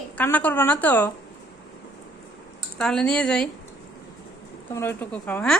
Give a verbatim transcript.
কান্না করবা না তো? তাহলে নিয়ে যাই, তোমরা ওইটুকু খাও। হ্যাঁ